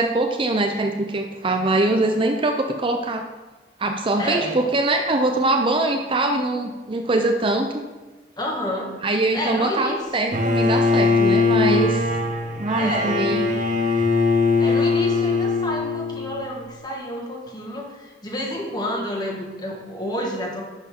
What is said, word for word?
pouquinho, né, diferente do que eu tava. Aí eu às vezes nem me preocupo em colocar absorvente, é. porque, né, eu vou tomar banho e tal, e não, não coisa tanto. Uhum. Aí eu então é, botar certo, também dá certo, né, mas... Nossa, é. também... É, no início ainda sai um pouquinho, eu lembro que saía um pouquinho. De vez em quando, eu lembro, eu, hoje, né, tô